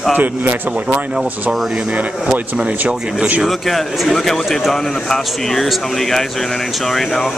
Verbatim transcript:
to the next level. Like Ryan Ellis is already in the played some N H L games this year. If you look at if you look at what they've done in the past few years, how many guys are in the N H L right now?